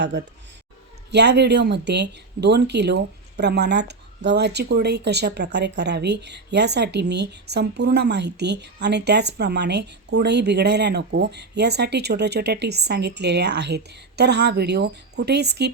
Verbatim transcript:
स्वागत. या व्हिडिओमध्ये दोन किलो प्रमाणात गव्हाची कुरडई कशा प्रकारे करावी यासाठी मी संपूर्ण माहिती आणि त्याचप्रमाणे कुरडई बिघडायला नको यासाठी छोट्या छोट्या टिप्स सांगितलेल्या आहेत. तर हा व्हिडिओ कुठेही स्किप